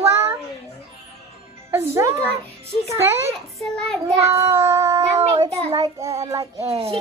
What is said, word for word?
Wow. What's that? She got, she got it, so like that. Wow, that it's the, like a, like a.